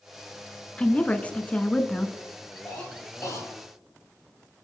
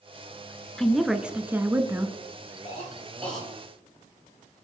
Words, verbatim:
I never expected I would though.